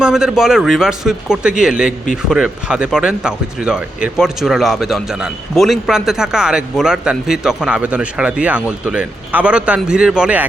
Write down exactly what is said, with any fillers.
আহমেদের বলে reverse sweep করতে গিয়ে লেগ বিফোরে ফাঁদে পড়েন তাওহিদ হৃদয়। এরপর জোরালো আবেদন জানান। বোলিং প্রান্তে থাকা আরেক বোলার তানভীর তখন আবেদনে সাড়া দিয়ে আঙুল তোলেন। আবারও তানভীরের বলে